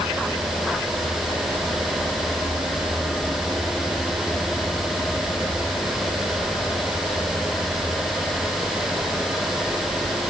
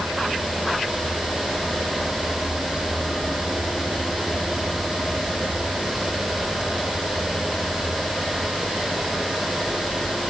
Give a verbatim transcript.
(no speech)